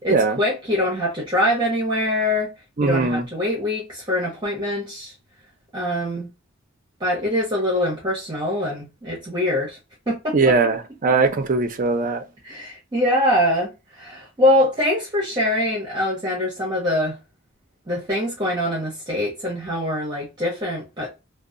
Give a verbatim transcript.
It's Yeah. quick, you don't have to drive anywhere, you don't have Mhm. to wait weeks for an appointment, um, but it is a little impersonal and it's weird. Yeah, I completely feel that. Yeah. Well, thanks for sharing, Alexander, some of the the things going on in the States and how we're like different but